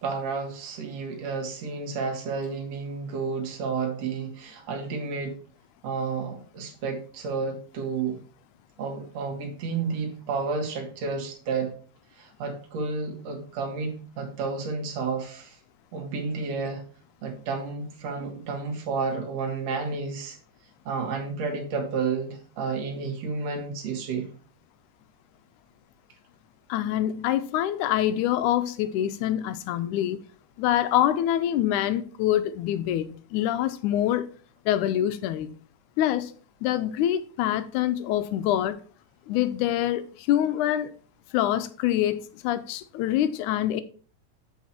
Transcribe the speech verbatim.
are see, uh, seen as a living goods or the ultimate uh, spectre to uh, uh, within the power structures that uh, could uh, commit uh, thousands of uh, build a, a term from term for one man is uh, unpredictable uh, in a human's history. And I find the idea of citizen assembly where ordinary men could debate laws more revolutionary. Plus, the Greek patterns of God with their human flaws creates such rich and